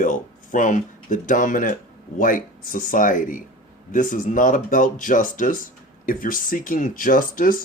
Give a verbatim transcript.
from the dominant white society. This is not about justice. If you're seeking justice,